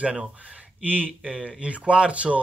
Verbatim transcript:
e eh, il quarzo